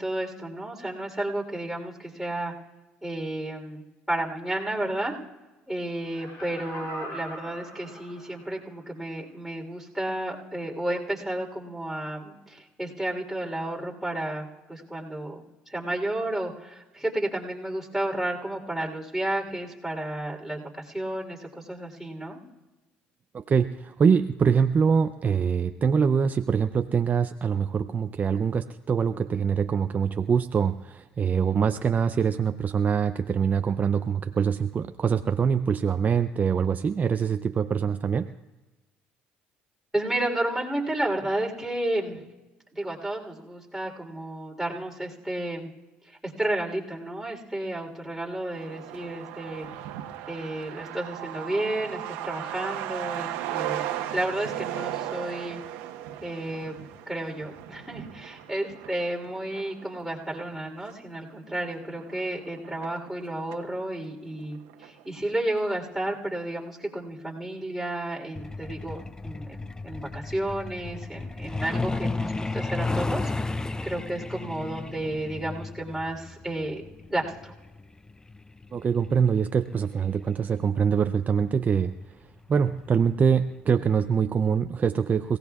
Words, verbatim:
todo esto, ¿no? O sea, no es algo que digamos que sea, em, para mañana, ¿verdad? Eh, pero la verdad es que sí, siempre como que me me gusta, eh, o he empezado como a este hábito del ahorro para, pues, cuando sea mayor, o fíjate que también me gusta ahorrar como para los viajes, para las vacaciones o cosas así, ¿no? Okey. Oye, y por ejemplo, eh, tengo la duda si, por ejemplo, tengas a lo mejor como que algún gastito o algo que te genere como que mucho gusto, eh, o más que nada si eres una persona que termina comprando como que cosas impu cosas, perdón, impulsivamente o algo así, ¿eres ese tipo de personas también? Pues mira, normalmente la verdad es que, digo, a todos nos gusta como darnos este este regalito, ¿no? Este autorregalo de decir, este, eh, lo estás haciendo bien, estás trabajando, este, la verdad es que no soy, eh, creo yo, este, muy como gastalona, ¿no? Sino al contrario, creo que, eh, trabajo y lo ahorro y y y sí lo llego a gastar, pero digamos que con mi familia, en te digo, en en en vacaciones, en en algo que nos gusta hacer a todos, creo que es como donde digamos que más, eh, gasto. Okey, comprendo. Y es que, pues, al final de cuentas se comprende perfectamente que, bueno, realmente creo que no es muy común esto que justo